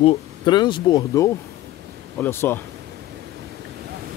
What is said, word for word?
O transbordou, olha só.